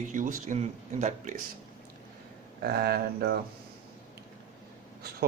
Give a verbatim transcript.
used in in that place. And uh, so